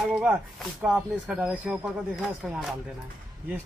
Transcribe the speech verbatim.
होगा इसको आपने इसका डायरेक्शन ऊपर को देखना है, इसको यहाँ डाल देना है। ये